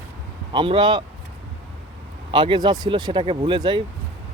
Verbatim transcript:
আমরা আগে যা ছিল সেটাকে ভুলে যাই,